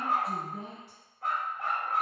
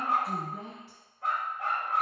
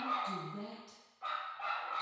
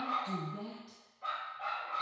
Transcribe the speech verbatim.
Do that